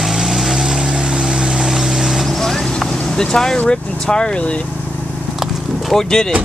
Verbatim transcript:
What? The tire ripped entirely. Or did it?